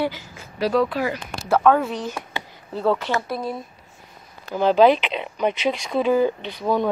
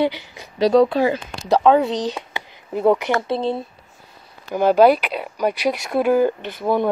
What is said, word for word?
the go-kart, the R V. We go camping in, or my bike, my trick scooter, this one